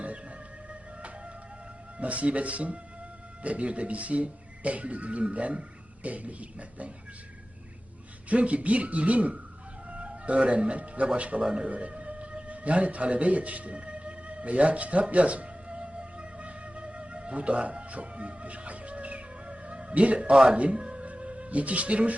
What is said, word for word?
Nasip etsin ve bir de bizi ehli ilimden, ehli hikmetten yapsın. Çünkü bir ilim öğrenmek ve başkalarına öğretmek, yani talebe yetiştirmek veya kitap yazmak, bu da çok büyük bir hayırdır. Bir alim yetiştirmiş